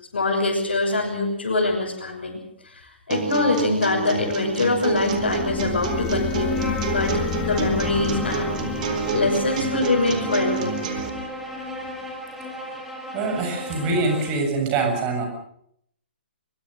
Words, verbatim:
small gestures, and mutual understanding, acknowledging that the adventure of a lifetime is about to conclude, but the memories and lessons will remain forever. Well, re-entry is intense, and